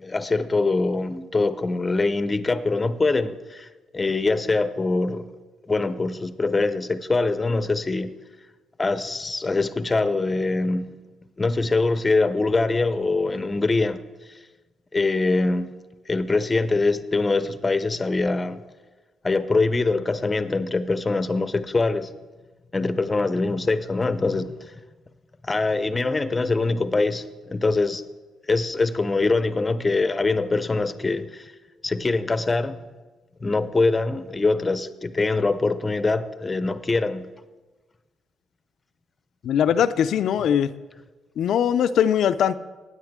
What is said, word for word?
hacer todo, todo como la ley indica, pero no pueden, eh, ya sea por, bueno, por sus preferencias sexuales, ¿no? No sé si has, has escuchado de, no estoy seguro si era Bulgaria o en Hungría, eh, el presidente de, este, de uno de estos países había, había prohibido el casamiento entre personas homosexuales, entre personas del mismo sexo, ¿no? Entonces, ah, y me imagino que no es el único país, entonces es, es como irónico, ¿no? Que habiendo personas que se quieren casar, no puedan, y otras que tengan la oportunidad, eh, no quieran. La verdad que sí, ¿no? Eh, no, no estoy muy al tanto